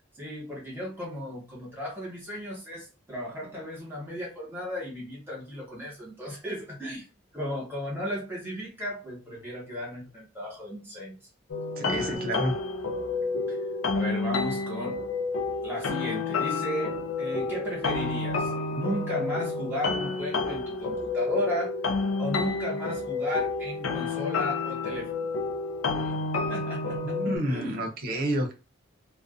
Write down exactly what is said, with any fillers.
Sí, porque yo como, como trabajo de mis sueños es trabajar tal vez una media jornada y vivir tranquilo con eso. Entonces, como, como no lo especifica, pues prefiero quedarme con el trabajo de mis sueños. Sí, sí, claro. A ver, vamos con la siguiente. Dice, eh, ¿qué preferirías? ¿Nunca más jugar un juego en tu computadora o nunca más jugar en consola o teléfono? Mm, ok, ok.